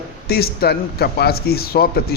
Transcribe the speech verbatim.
तीस टन कपास की सौ प्रतिशत